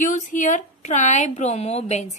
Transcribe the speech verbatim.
Use here tribromobenzene.